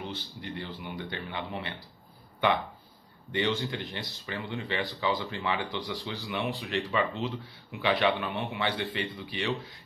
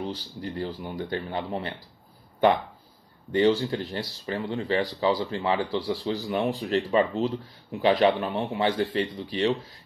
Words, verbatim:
luz de Deus num determinado momento. Tá. Deus, inteligência suprema do universo, causa primária de todas as coisas, não um sujeito barbudo, com um cajado na mão, com mais defeito do que eu,